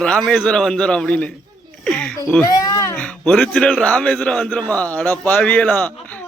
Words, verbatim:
ராமேஸ்வரம் வந்துடும் அப்படின்னு ஒரிஜினல் ராமேஸ்வரம் வந்துருமா? அட பாவியலா.